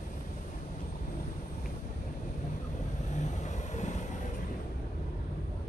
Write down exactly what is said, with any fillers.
(no speech)